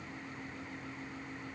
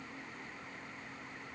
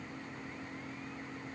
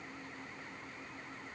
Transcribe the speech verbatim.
(no speech)